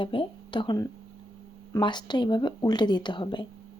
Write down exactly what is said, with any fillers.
যাবে তখন মাছটা এভাবে উল্টে দিতে হবে।